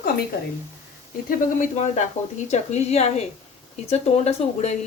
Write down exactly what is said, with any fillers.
कमी करेल. इथे बघा मी तुम्हाला दाखवते, ही चकली जी आहे हिचं तोंड असं उघडं,